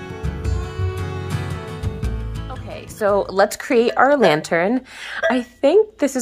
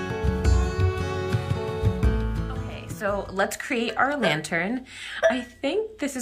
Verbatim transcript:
Okay, so let's create our lantern. I think this is